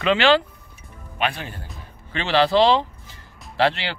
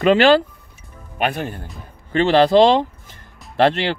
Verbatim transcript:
그러면 완성이 되는 거예요. 그리고 나서 나중에